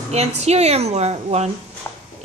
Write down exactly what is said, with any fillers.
anterior one